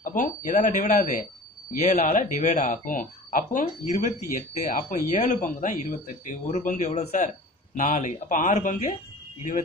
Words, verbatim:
அப்போ எதால டிவைட் ஆகுது? ஏழால டிவைட் ஆகும். அப்போ இருபத்தி எட்டு. அப்போ ஏழு பங்கு தான் இருபத்தெட்டு. ஒரு பங்கு எவ்வளவு சார்? நாலு. அப்போ ஆறு பங்கு இருபத்தி